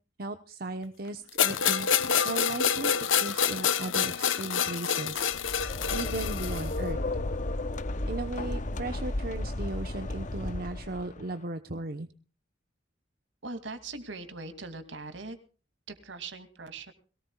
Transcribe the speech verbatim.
help scientists looking more likely to exist in other extreme places, even beyond Earth. In a way, pressure turns the ocean into a natural laboratory. Well, that's a great way to look at it. The crushing pressure